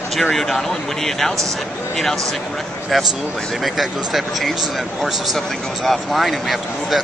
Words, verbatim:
Jerry O'Donnell, and when he announces it, he announces it correctly. Absolutely. They make that those type of changes, and then of course if something goes offline and we have to move that